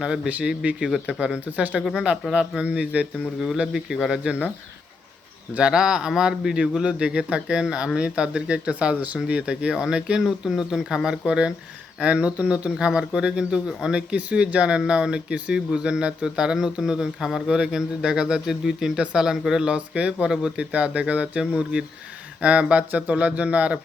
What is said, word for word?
আপনারা বেশি বিক্রি করতে পারবেন। তো চেষ্টা করবেন আপনারা আপনার নিজের মুরগিগুলো বিক্রি করার জন্য। যারা আমার ভিডিওগুলো দেখে থাকেন আমি তাদেরকে একটা সাজেশন দিয়ে থাকি, অনেকে নতুন নতুন খামার করেন, নতুন নতুন খামার করে কিন্তু অনেক কিছুই জানেন না, অনেক কিছুই বুঝেন না। তো তারা নতুন নতুন খামার করে কিন্তু দেখা যাচ্ছে দুই তিনটা চালান করে লস খেয়ে পরবর্তীতে আর দেখা যাচ্ছে মুরগির বাচ্চা তোলার জন্য আর